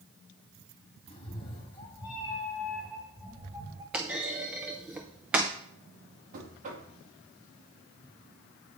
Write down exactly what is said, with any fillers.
(no speech)